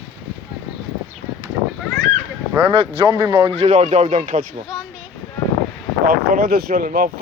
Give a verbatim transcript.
Mehmet zombi mi oynayacağız, Arda evden kaçma. Zombi. Affan'a da söyleme. Affan